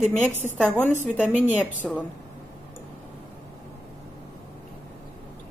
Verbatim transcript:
Demek, siz tagonis vitamini epsilon.